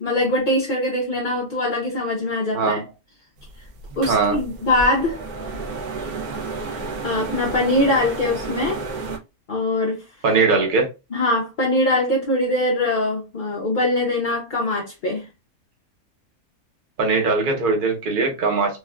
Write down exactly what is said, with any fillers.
मतलब एक बार टेस्ट करके देख लेना हो तो अलग ही समझ में आ जाता हाँ। है। उसके हाँ। बाद अ, अपना पनीर डाल के उसमें, और पनीर डाल के। हाँ पनीर डाल के थोड़ी देर अ, अ, उबलने देना कम आंच पे। पनीर डाल के थोड़ी देर के लिए कम आंच